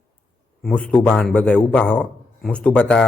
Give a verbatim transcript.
મુસ્તુબા ને બધા ઊભા હો. મુસ્તુબા તા